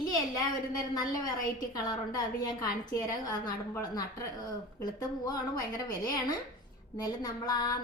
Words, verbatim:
ഇല്ല ഒരു നേരം നല്ല വെറൈറ്റി കളറുണ്ട്, അത് ഞാൻ കാണിച്ചു തരാം. അത് നടുമ്പോൾ നട്ട വെളുത്ത പൂവാണ്, ഭയങ്കര വിലയാണ്. എന്നാലും നമ്മൾ ആ